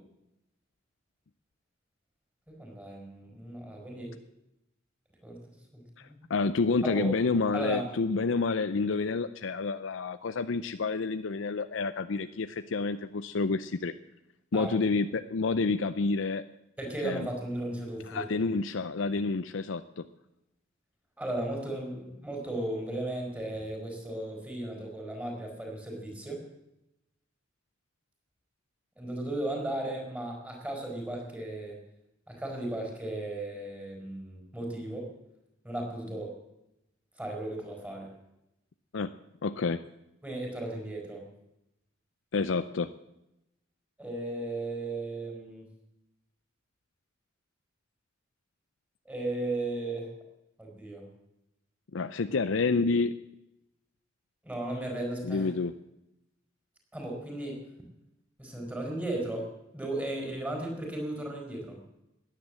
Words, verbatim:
Poi quando è... no, quindi... ricordo assolutamente. Allora, tu conta che bene o male, allora, tu bene o male l'indovinello, cioè allora, la cosa principale dell'indovinello era capire chi effettivamente fossero questi tre. Mo' tu ah, devi, mo devi capire perché hanno eh, fatto un denuncia la denuncia, la denuncia, esatto. Allora, molto, molto brevemente, questo figlio è andato con la madre a fare un servizio, è andato dove doveva andare, ma a causa di qualche, a causa di qualche mh, motivo non ha potuto fare quello che doveva fare. Eh, ok, Quindi è tornato indietro. esatto. Ehm, e- Oddio. Ah, se ti arrendi, No, non mi arrendo, dimmi aspetta. tu. Ah, boh, quindi questo è tornato indietro. Devo- è irrilevante il perché devo tornare indietro.